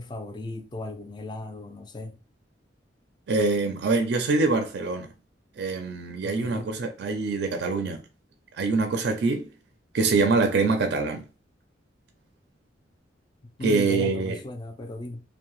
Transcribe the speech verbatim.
favorito, algún helado, no sé. Eh, a ver, yo soy de Barcelona, em, y hay Ok. una cosa, hay de Cataluña, hay una cosa aquí que se llama la crema catalana, Ni idea, no me que suena, pero dime.